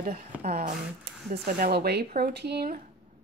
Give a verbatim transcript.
um, this vanilla whey protein.